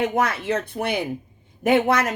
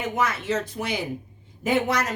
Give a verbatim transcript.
They want your twin. They want to